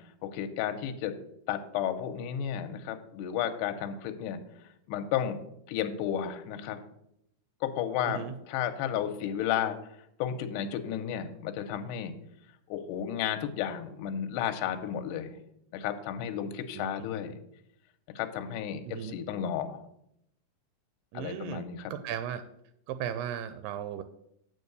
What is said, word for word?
โอเคการที่จะตัดต่อพวกนี้เนี่ยนะครับหรือว่าการทำคลิปเนี่ยมันต้องเตรียมตัวนะครับก็เพราะว่าอือฮึถ้าถ้าเราเสียเวลาตรงจุดไหนจุดหนึ่งเนี่ยมันจะทำให้โอ้โฮงานทุกอย่างมันล่าช้าไปหมดเลยนะครับทำให้ลงคลิปช้าด้วยนะครับทำให้ อือฮึ เอฟ ซี ต้องรออือะไรประมมาณนี้ครับ ก็แปลว่าก็แปลว่าเราแบบ